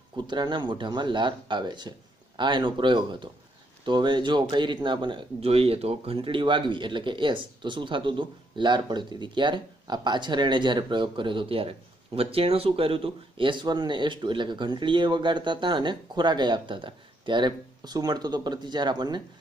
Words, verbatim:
કૂતરાના મોઢામાં લાર આવે છે. આ એનો પ્રયોગ હતો. તો હવે જો કઈ રીતના આપણે જોઈએ તો ઘંટડી વાગવી એટલે કે એસ, તો શું થતું હતું? લાર પડતી હતી. ક્યારે? આ પાછળ એણે જ્યારે પ્રયોગ કર્યો હતો ત્યારે. વચ્ચે એણે શું કર્યું હતું? એસ વન ને એસ ટુ એટલે કે ઘંટડીએ વગાડતા હતા અને ખોરાકે આપતા હતા. ત્યારે શું મળતો હતો પ્રતિચાર આપણને?